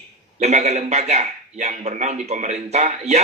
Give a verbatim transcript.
lembaga-lembaga yang bernaung di pemerintah yang